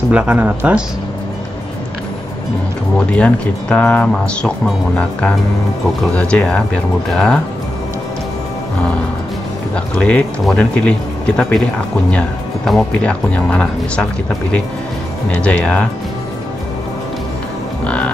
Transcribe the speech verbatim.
sebelah kanan atas. Nah, kemudian kita masuk menggunakan Google saja ya, biar mudah. Nah, kita klik, kemudian pilih, kita pilih akunnya. Kita mau pilih akun yang mana? Misal kita pilih ini aja ya. Nah,